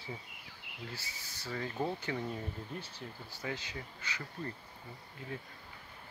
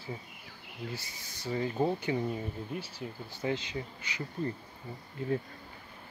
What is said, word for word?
иголки на нее или листья, это настоящие шипы, ну, или